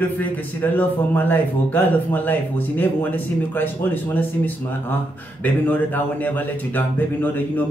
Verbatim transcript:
Fake, I see the love of my life, oh God of my life, oh, she never wanna see me cry, she always wanna see me smile, huh? Baby, know that I will never let you down, baby, know that you know